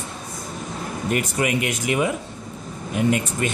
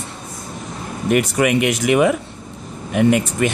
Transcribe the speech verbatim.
lead screw engaged lever, and next we